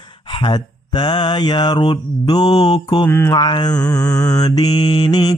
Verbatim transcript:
hatta yaruddukum an dinikum